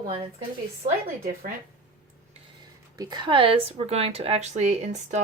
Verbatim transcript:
one. It's going to be slightly different because we're going to actually install